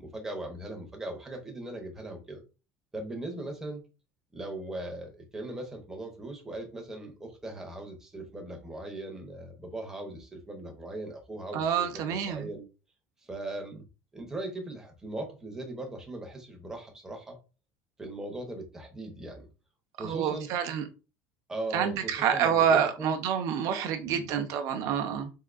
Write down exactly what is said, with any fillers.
مفاجأة واعملها لها مفاجأة وحاجة في إيدي إن أنا أجيبها لها وكده. طب بالنسبة مثلًا لو اتكلمنا مثلًا في موضوع الفلوس وقالت مثلًا أختها عاوزة تستلف مبلغ معيّن، باباها عاوز يستلف مبلغ معيّن، أخوها عاوز آه، يستلف مبلغ تمام. معيّن، فآمم، أنتِ رأيِك إيه في الح في المواقف اللي زي دي برضه عشان ما باحسش براحة بصراحة في الموضوع ده بالتحديد يعني، هو خصوصًا فعلًا آه، عندك خصوصًا حق، لمّا هو بيحصل موضوع مُحرِج جدًا طبعًا، آه، آه.